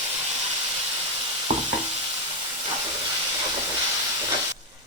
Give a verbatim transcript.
(no speech)